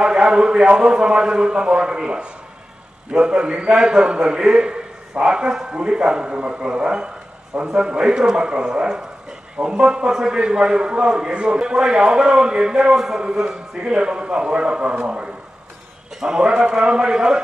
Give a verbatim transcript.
ಯಾರು ಯಾವುದೋ ಸಮಾಜದ ವಿರುದ್ಧ ಹೋರಾಟವಿಲ್ಲ. ಇವತ್ತು ಲಿಂಗಾಯತ ಧರ್ಮದಲ್ಲಿ ಸಾಕಷ್ಟು ಕೂಲಿ ಕಾರ್ಮಿಕರ ಮಕ್ಕಳದ, ಸಣ್ಣ ಸಣ್ಣ ರೈತರ ಮಕ್ಕಳದ, ಒಂಬತ್ತು ಪರ್ಸೆಂಟೇಜ್ ಮಾಡಿದ್ರು ಕೂಡ ಅವ್ರಿಗೆ ಎಲ್ಲೋ ಕೂಡ ಯಾವ್ದಾರ ಒಂದು ಎಲ್ಲೇ ಒಂದು ಸಿಗಲಿ ಅನ್ನೋದಕ್ಕೆ ನಾವು ಹೋರಾಟ ಪ್ರಾರಂಭ ಮಾಡಿದ್ವಿ. ನಮ್ಮ ಹೋರಾಟ ಪ್ರಾರಂಭ ಮಾಡಿದಾಗ